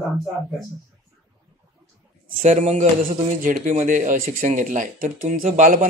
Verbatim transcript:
आमचा अभ्यास. सर, मग जसं तुम्ही झेडपी मध्ये शिक्षण घेतलं आहे, तर तुमचं बालपण